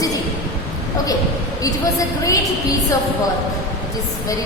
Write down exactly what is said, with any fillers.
sitting. Okay, it was a great piece of work. It is very